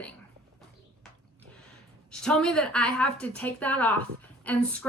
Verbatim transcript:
She told me that I have to take that off and scrub